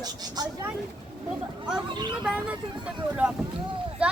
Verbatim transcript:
Acayip baba, aslında ben de çok seviyorum.